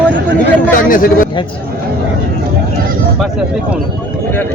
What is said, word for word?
टाकण्यासाठी